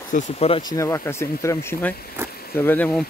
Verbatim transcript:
să supăra cineva ca să intrăm și noi, să vedem un